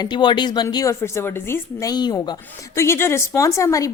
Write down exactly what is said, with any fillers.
Antibodies बन गई और फिर से वो डिजीज नहीं होगा। तो ये जो रिस्पॉन्स है हमारी